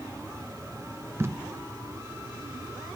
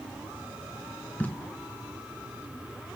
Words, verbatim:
(no speech)